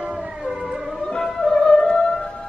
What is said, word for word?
(no speech)